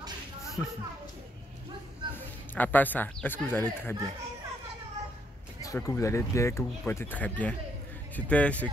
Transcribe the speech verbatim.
À part ça, est-ce que vous allez très bien? J'espère que vous allez bien, que vous portez très bien. C'était ce